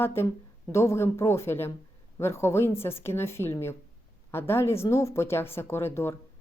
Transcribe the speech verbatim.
довгим профілем верховинця з кінофільмів. А далі знов потягся коридор,